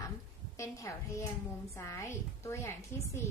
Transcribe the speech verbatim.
ามเป็นแถวทแยงมุมซ้ายตัวอย่างที่สี่